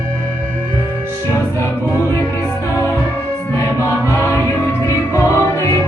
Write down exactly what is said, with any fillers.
що забули Христа, знемагають гріховний